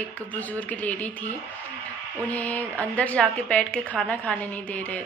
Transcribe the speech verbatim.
एक बुजुर्ग लेडी थी, उन्हें अंदर जाके बैठ के खाना खाने नहीं दे रहे